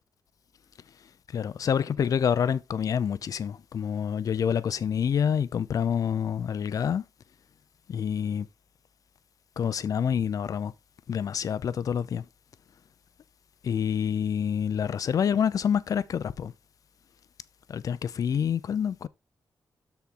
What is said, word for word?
Claro, o sea, por ejemplo, creo que ahorrar en comida es muchísimo. Como yo llevo la cocinilla y compramos al gas y cocinamos y nos ahorramos demasiada plata todos los días. Y la reserva hay algunas que son más caras que otras, po. La última vez que fui, ¿cuál no?